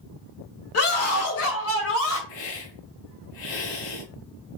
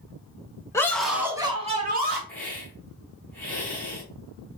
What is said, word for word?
Oh, God!